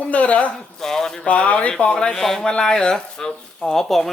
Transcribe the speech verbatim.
พุ่มเนิร์ดเหรอเปล่านี่ปอกอะไรปอกมันลายเหรออ๋อปอก